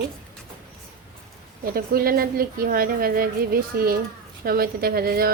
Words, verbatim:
এটা কুইলা না দিলে কি হয় দেখা যায় যে বেশি সময়তে দেখা যায়